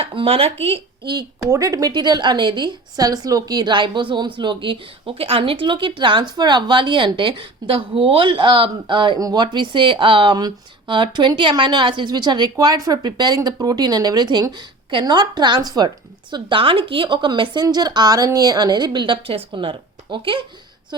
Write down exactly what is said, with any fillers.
మనకి ఈ coded material అనేది సెల్స్లోకి, రైబోసోమ్స్లోకి, ఓకే, అన్నిటిలోకి ట్రాన్స్ఫర్ అవ్వాలి అంటే the whole what we say twenty amino acids which are required for preparing the protein and everything cannot transferred. So దానికి ఒక messenger RNA అనేది buildup చేసుకున్నారు. ఓకే,